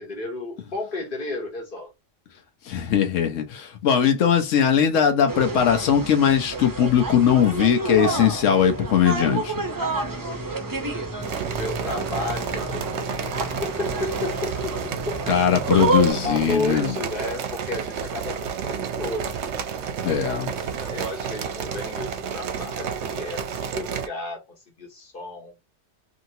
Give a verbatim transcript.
Pedreiro, bom pedreiro resolve. Bom, então assim, além da, da preparação, o que mais que o público não vê que é essencial aí pro comediante? Meu trabalho. Cara, produzir, né? Porque a gente acaba muito. É. Eu acho que a gente vem na marca que é desligar, conseguir som,